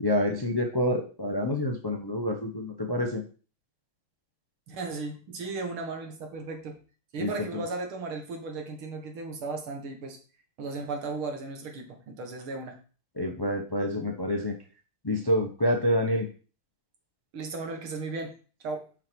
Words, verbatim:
y a ver si un día cua- cuadramos y nos ponemos a jugar fútbol, ¿no te parece? Sí, sí, de una mano está perfecto. Sí, ¿para Listo, qué me vas tú. a retomar el fútbol? Ya que entiendo que te gusta bastante y pues nos hacen falta jugadores en nuestro equipo. Entonces, de una. Eh, para, para eso me parece. Listo, cuídate, Daniel. Listo, Manuel, que estés muy bien. Chao.